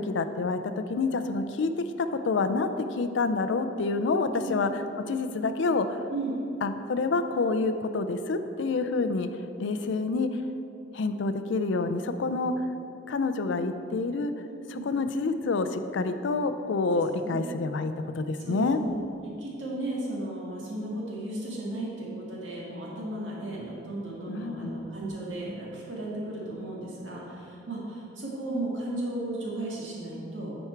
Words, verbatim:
きだって言われた時に、じゃあその聞いてきたことは何て聞いたんだろうっていうのを、私は事実だけを、あ、それはこういうことですっていう風に冷静に返答できるように、そこの彼女が言っているそこの事実をしっかりとこう理解すればいいってことですね。そう。ね、きっとね、その、ま、そんなこと言う人じゃないということで、もう頭がね、あの、どんどんどんどん、あの、感情で、あの、膨らんでくると思うんですが、ま、そこをもう感情を除外視しないと